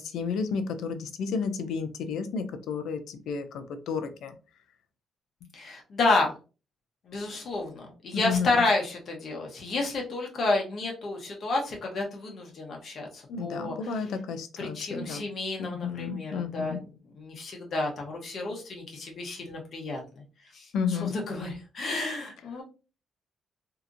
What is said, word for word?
с теми людьми, которые действительно тебе интересны, которые тебе как бы дороги. Да, безусловно. И я Мгм. стараюсь это делать. Если только нету ситуации, когда ты вынужден общаться Да, по бывает такая ситуация, причинам да. семейным, Мгм. например, да, Мгм. не всегда там ро все родственники тебе сильно приятны, условно Мгм. говоря. Вот.